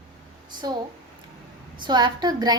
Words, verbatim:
So, so after grinding